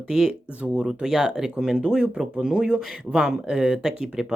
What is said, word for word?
зору. То я рекомендую, пропоную вам такі препарати